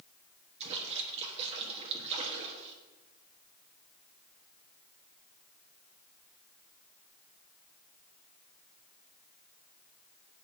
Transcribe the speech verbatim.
(no speech)